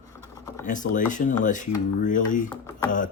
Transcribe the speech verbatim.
installation unless you really uh,